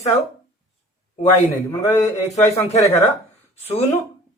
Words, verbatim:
Y नहीं मन x Y संख्या रेखार शून्य